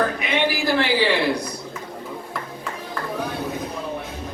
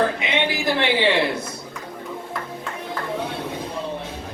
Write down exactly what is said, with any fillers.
Andy Dominguez.